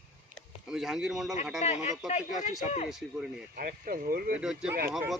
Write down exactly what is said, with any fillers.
আমি জাহাঙ্গীর মন্ডল ঘাটাল বন দপ্তর থেকে আসছি, সাপে বেশি করে নিয়ে। এটা হচ্ছে মহাপথ